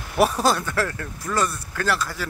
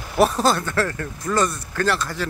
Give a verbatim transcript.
어, 불러서 그냥 가시네.